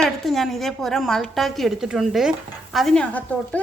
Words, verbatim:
അടുത്ത് ഞാൻ ഇതേപോലെ മൾട്ടാക്കി എടുത്തിട്ടുണ്ട്. അതിനകത്തോട്ട്